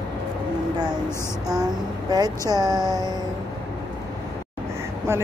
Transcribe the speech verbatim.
guys, ang pechay.